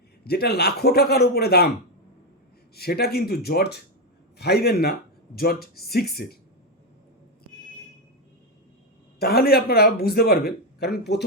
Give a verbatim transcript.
যেটা লাখো টাকার উপরে দাম, সেটা কিন্তু জর্জ ফাইভের না, জর্জ সিক্সের। তাহলে আপনারা বুঝতে পারবেন, কারণ প্রথম